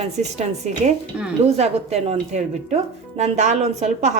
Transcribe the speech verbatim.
ಕನ್ಸಿಸ್ಟೆನ್ಸಿಗೆ loose ಆಗುತ್ತೇನೋ ಅಂತ ಹೇಳಿಬಿಟ್ಟು ನಾನು ದಾಲ್ ಒಂದು ಸ್ವಲ್ಪ